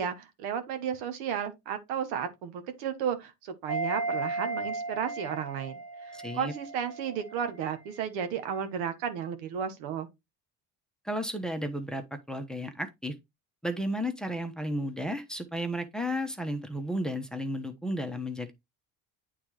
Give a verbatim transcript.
Ya, lewat media sosial atau saat kumpul kecil tuh, supaya perlahan menginspirasi orang lain. Sip. Konsistensi di keluarga bisa jadi awal gerakan yang lebih luas loh. Kalau sudah ada beberapa keluarga yang aktif, bagaimana cara yang paling mudah supaya mereka saling terhubung dan saling mendukung dalam menjaga?